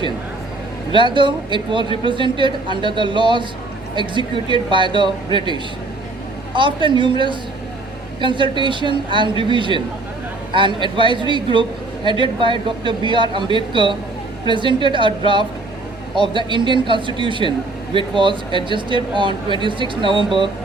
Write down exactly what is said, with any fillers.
Rather, it was represented under the laws executed by the British. After numerous consultation and revision, an advisory group headed by Doctor B R Ambedkar presented a draft of the Indian Constitution, which was adjusted on twenty-sixth November